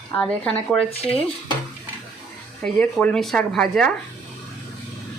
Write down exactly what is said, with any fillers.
আর এখানে করেছি এই যে কলমি শাক ভাজা,